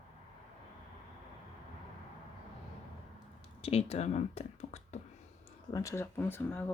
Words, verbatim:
Czyli to mam ten punkt tu. Znaczy za pomocą mojego